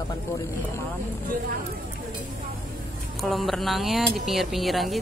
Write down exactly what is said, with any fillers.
delapan puluh ribu per malam. Kolam berenangnya di pinggir-pinggiran gitu.